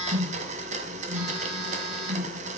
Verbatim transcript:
(no speech)